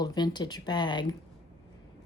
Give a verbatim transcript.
vintage bag.